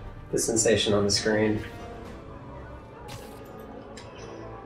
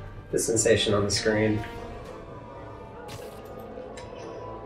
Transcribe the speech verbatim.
the sensation on the screen.